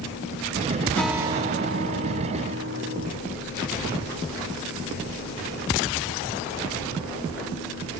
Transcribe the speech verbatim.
(no speech)